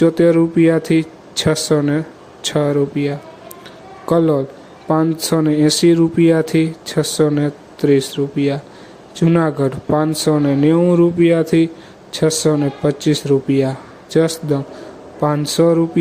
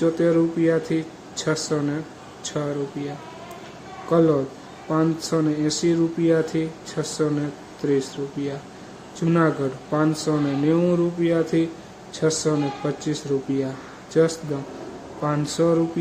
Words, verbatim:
પંચોતેર રૂપિયાથી છસો ને છ રૂપિયા. કલોદ પાંચસો ને એંસી રૂપિયાથી છસો ને ત્રીસ રૂપિયા. જુનાગઢ પાંચસો ને નેવું રૂપિયાથી છસો ને પચીસ રૂપિયા. જસદણ પાંચસો રૂપિયા